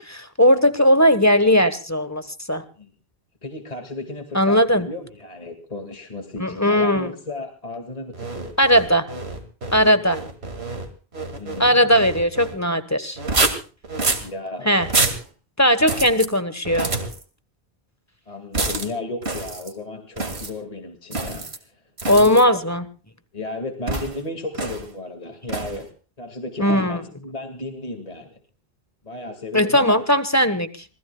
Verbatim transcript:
Oradaki olay yerli yersiz olması. Hımm. Peki karşıdakine fırsat Anladın? veriliyor mu yani konuşması I için falan ıh. yoksa ağzına mı tıkıyor? Arada, arada. Hımm. Arada veriyor, çok nadir. Ya. He. Daha çok kendi konuşuyor. Anladım. Ya, yok ya, o zaman çok zor benim için ya. Olmaz mı? Ya, evet, ben dinlemeyi çok severim bu arada. Yani karşıdaki Hımm. anlatsın, ben dinleyeyim yani. Bayağı E, severim tamam, yani. tam senlik.